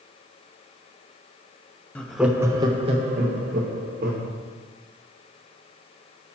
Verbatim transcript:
(no speech)